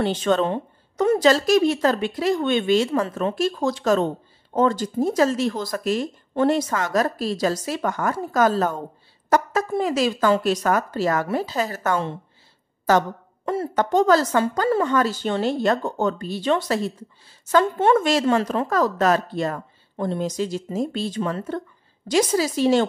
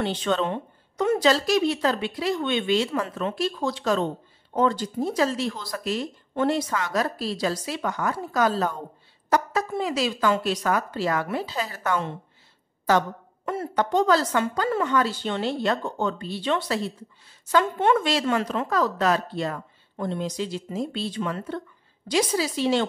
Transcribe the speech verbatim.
मुनीश्वरों, तुम जल के भीतर बिखरे हुए वेद मंत्रों की खोज करो और जितनी जल्दी हो सके उन्हें सागर के जल से बाहर निकाल लाओ। तब तक मैं देवताओं के साथ प्रयाग में ठहरता हूँ। तब उन तपोबल संपन्न महर्षियों ने यज्ञ और बीजों सहित संपूर्ण वेद मंत्रों का उद्धार किया। उनमें से जितने बीज मंत्र जिस ऋषि ने